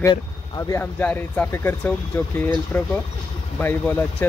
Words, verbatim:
घर अभी हम जा रहे हैं चापेकर चौक जो कि एल्ट्रो को भाई बोला चल